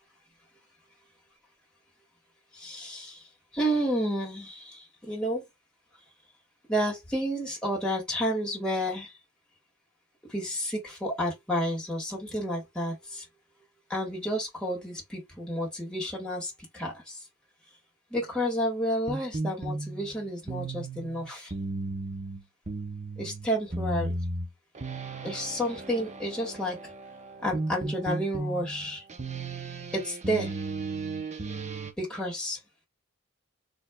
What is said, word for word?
Hmm. You know, there are things or there are times where we seek for advice or something like that, and we just call these people motivational speakers. Because I realized that motivation is not just enough, it's temporary. It's something, it's just like an adrenaline rush. It's there because